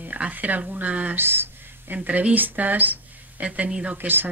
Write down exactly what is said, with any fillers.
hacer algunas entrevistas, he tenido que salir